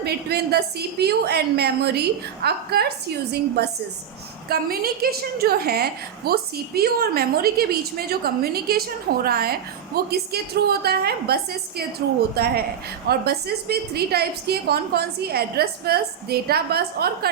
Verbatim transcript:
between the C P U and memory occurs using buses. Communication जो है वो C P U और memory के बीच में जो कम्युनिकेशन हो रहा है वो किसके थ्रू होता है, बसेस के थ्रू होता है। और बसेस भी थ्री टाइप्स की है, कौन कौन सी, एड्रेस बस, डेटा बस और